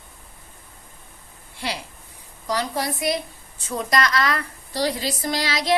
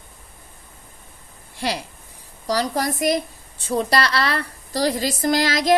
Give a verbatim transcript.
हैं। कौन कौन से? छोटा आ तो ह्रस्व में आ गया,